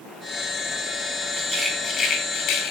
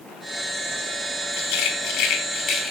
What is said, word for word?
(no speech)